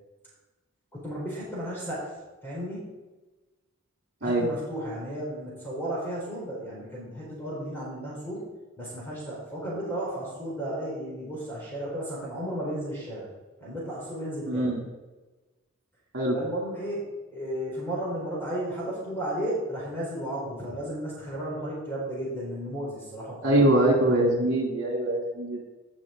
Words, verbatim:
كنت مربيه في حته مالهاش سقف، فاهمني؟ ايوه مفتوحه، يعني هي متصوره فيها سور، يعني كانت حته ارض لينا عاملين لها سور بس ما فيهاش سقف، فهو كان بيطلع يقف على السور ده رايق يبص على الشارع وكده، بس ما كان عمره ما بينزل الشارع، كان بيطلع على السور وينزل تاني. امم حلو. فالمهم ايه، إيه، في مره من المرات عيل حدف طوبه عليه راح نازل وعضه، فلازم الناس تخلي بالها من حوار الكلاب ده جدا لانه مؤذي الصراحه وخطير. ايوه ايوه يا زميلي، ايوه يا زميلي.